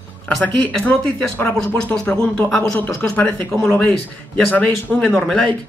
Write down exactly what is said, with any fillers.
Hasta aquí estas noticias. Ahora, por supuesto, os pregunto a vosotros qué os parece, cómo lo veis. Ya sabéis, un enorme like,